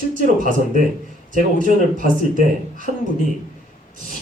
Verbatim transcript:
실제로 봐서인데 제가 오디션을 봤을 때 한 분이